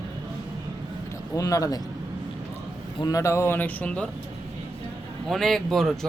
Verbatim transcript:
ওড়নাটা দেখেন, ওড়নাটাও অনেক সুন্দর, অনেক বড়।